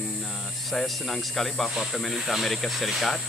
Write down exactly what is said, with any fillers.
Uh, saya senang sekali bahwa pemerintah Amerika Serikat